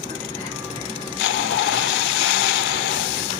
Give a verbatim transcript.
(no speech)